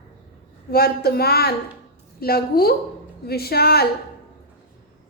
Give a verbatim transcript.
वर्तमान, लघु, विशाल।